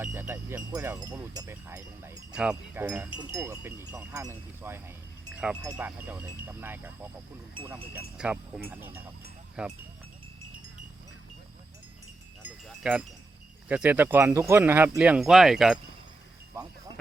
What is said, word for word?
จะได้เลี้ยงกล้วยแล้วก็บ่รู้จะไปขายตรงไหนครับผมคุณครูก็เป็นอีกช่องทางหนึ่งที่ซอยให้ครับให้บ้านเขาเจ้าได้จำหน่ายกับขอขอบคุณคุณครูนำด้วยกันครับผมอันนี้นะครับครับเกษตรกรทุกคนนะครับเลี้ยงควายกับ